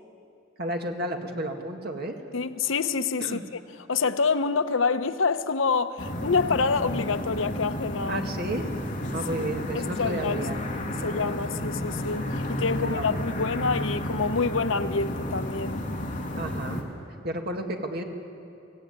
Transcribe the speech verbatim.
Cada jornada, pues me lo apunto, ¿eh? Sí, sí, sí, sí, sí, sí. O sea, todo el mundo que va a Ibiza es como una parada obligatoria que hacen a... ¿Ah, sí? Oh, muy bien, pues no sabía. Se llama, sí, sí, sí. Y tienen comida muy buena y como muy buen ambiente también. Ajá. Yo recuerdo que comí